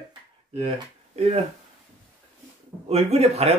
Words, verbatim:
예, 예. 얼굴에 바람